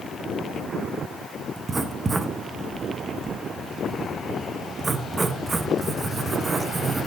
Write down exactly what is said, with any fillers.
(no speech)